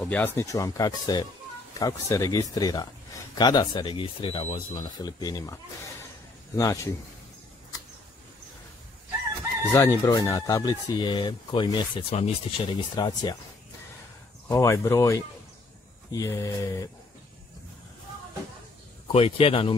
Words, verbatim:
Objasnit ću vam kako se, kako se registrira, kada se registrira vozilo na Filipinima. Znači, zadnji broj na tablici je koji mjesec vam ističe registracija. Ovaj broj je koji tjedan